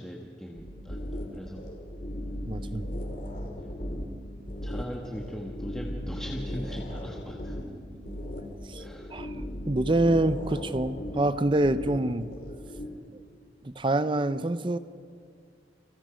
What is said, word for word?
느낌 나요. 그래서 맞아. 잘하는 팀이 좀 노잼 노잼 팀들이 잘하는 것 같아요. 노잼 그렇죠. 아 근데 좀 다양한 선수